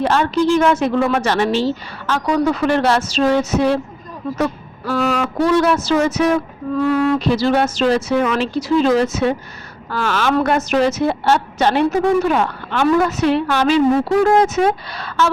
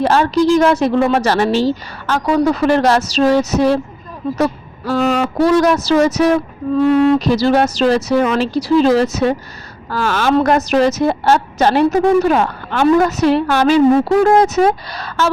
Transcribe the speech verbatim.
আর কি কি গাছ এগুলো আমার জানা নেই। আকন্দ ফুলের গাছ রয়েছে, তো কুল গাছ রয়েছে, খেজুর গাছ রয়েছে, অনেক কিছুই রয়েছে, আম গাছ রয়েছে। আর জানেন তো বন্ধুরা, আম গাছে আমের মুকুল রয়েছে।